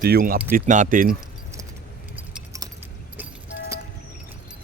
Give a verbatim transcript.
Ito yung update natin.